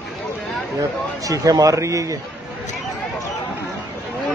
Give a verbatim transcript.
चीखें मार रही है ये।